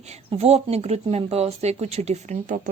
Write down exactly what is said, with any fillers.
वो अपने group member वास्ते कुछ डिफरेंट प्रॉपर्टी